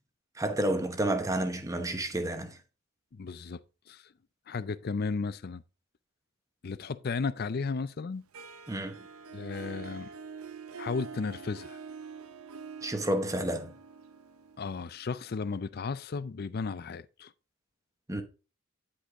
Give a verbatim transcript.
حتى لو المجتمع بتاعنا مش ما مشيش كده يعني. بالظبط. حاجة كمان مثلا اللي تحط عينك عليها مثلا، مم. آه، حاول تنرفزها. شوف رد فعلها. اه الشخص لما بيتعصب بيبان على حياته. مم.